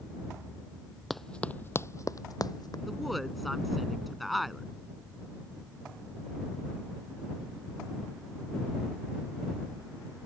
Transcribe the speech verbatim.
the woods I'm sending to the island.